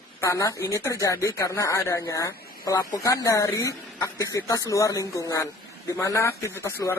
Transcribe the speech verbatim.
tanah ini terjadi karena adanya pelapukan dari aktivitas luar lingkungan, di mana aktivitas luar